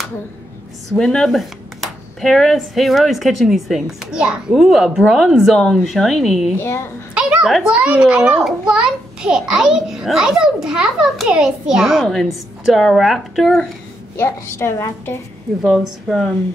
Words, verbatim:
Swinub Paris. Hey, we're always catching these things. Yeah. Ooh, a Bronzong shiny. Yeah. I don't That's want. Cool. I don't want Paris. I oh. I don't have a Paris yet. No, and Staraptor. Yeah, Staraptor. Evolves from